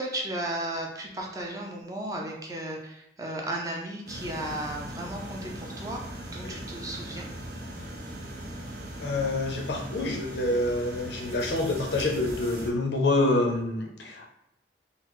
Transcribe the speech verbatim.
Toi, tu as pu partager un moment avec, heu heu, un ami qui a vraiment compté pour toi, dont tu te souviens? Heu, j'ai par oui, j'ai eu de j'ai eu la chance de partager de de de nombreux, hem